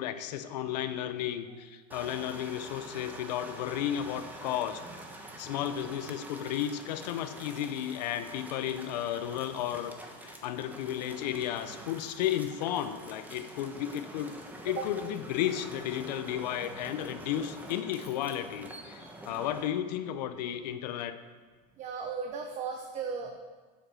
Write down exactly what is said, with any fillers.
access online learning, online learning resources without worrying about cost. Small businesses could reach customers easily, and people in uh, rural or underprivileged areas could stay informed. Like it could be, it could, it could be bridge the digital divide and reduce inequality. Uh, what do you think about the internet? Yeah, over the first uh,